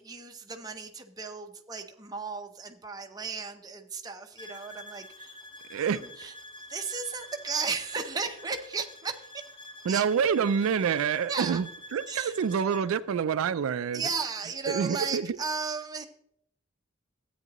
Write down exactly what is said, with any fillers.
use the money to build like malls and buy land and stuff, you know, and I'm like, this isn't the guy. Now wait a minute. Yeah. This guy seems a little different than what I learned. Yeah, you know, like, um,